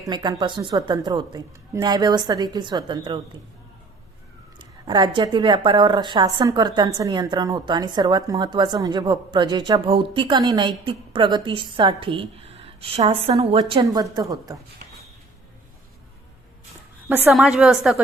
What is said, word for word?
एकमेकांपासून स्वतंत्र होते. न्यायव्यवस्था देखील स्वतंत्र होती. राज्यातील व्यापारावर शासनकर्त्यांचं नियंत्रण होतं आणि सर्वात महत्त्वाचं म्हणजे प्रजेच्या भौतिक आणि नैतिक प्रगतीसाठी शासन वचनबद्ध होतं. मग समाज व्यवस्था